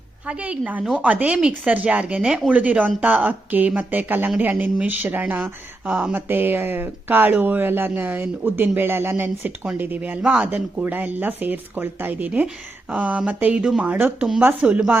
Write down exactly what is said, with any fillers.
ಹಾಗೆ ಈಗ ನಾನು ಅದೇ ಮಿಕ್ಸರ್ ಜಾರ್ಗೆನೆ ಉಳಿದಿರೋಂಥ ಅಕ್ಕಿ ಮತ್ತು ಕಲ್ಲಂಗಡಿ ಹಣ್ಣಿನ ಮಿಶ್ರಣ ಮತ್ತು ಕಾಳು ಎಲ್ಲ ಉದ್ದಿನ ಬೇಳೆ ಎಲ್ಲ ನೆನೆಸಿಟ್ಕೊಂಡಿದ್ದೀವಿ ಅಲ್ವಾ, ಅದನ್ನು ಕೂಡ ಎಲ್ಲ ಸೇರಿಸ್ಕೊಳ್ತಾ ಇದ್ದೀನಿ. ಮತ್ತು ಇದು ಮಾಡೋದು ತುಂಬ ಸುಲಭ